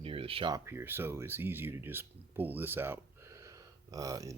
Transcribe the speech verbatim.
near the shop here, so it's easier to just pull this out uh, and